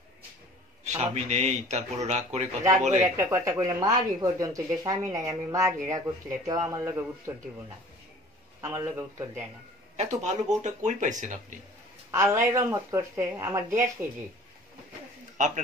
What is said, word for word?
স্বামী নেই, তারপর রাগ করে কথা বলে, একটা কথা কইলে মাঝি পর্যন্ত যে স্বামী নাই আমি মাঝি রাগ উঠলে তেও আমার লগে উত্তর দিব না, আমার লগে উত্তর দেয় না। এত ভালো বউটা কই পাইছেন আপনি? আল্লাহ রহমত করছে, আমার দেশ কেজি।